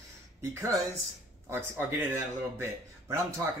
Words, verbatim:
Because, I'll, I'll get into that in a little bit, but I'm talking